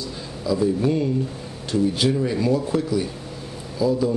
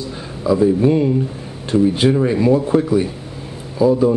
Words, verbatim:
of a wound to regenerate more quickly, although